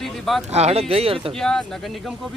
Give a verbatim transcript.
विभाग किया, नगर निगम को भी